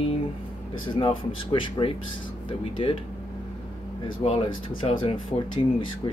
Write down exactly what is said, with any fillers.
This is now from Squish Grapes that we did, as well as two thousand fourteen we squished